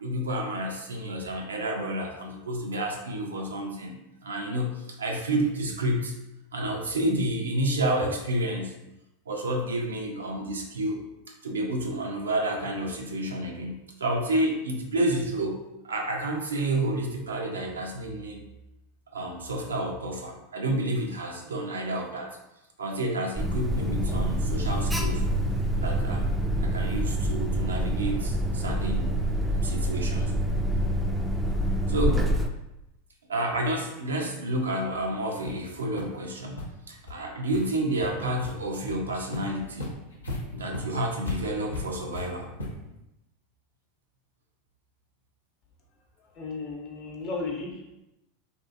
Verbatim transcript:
You people are my seniors and elder brothers. I'm supposed to be asking you for something. And you know, I flipped the script. And I would say the initial experience was what gave me um, the skill to be able to maneuver that kind of situation again. So I would say it plays its role. I, I can't say holistically that it has made me um, softer or tougher. I don't believe it has done either of that. I would say it has equipped me with some social skills that uh, I can use to, to navigate certain situations. So uh, I just let's look at uh, more of a follow-up question. Uh, do you think they are part of your personality that you have to develop for survival? Mm, not really.